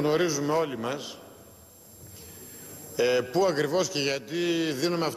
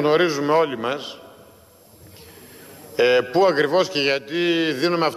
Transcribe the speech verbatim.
Γνωρίζουμε όλοι μας ε, πού ακριβώς και γιατί δίνουμε αυτό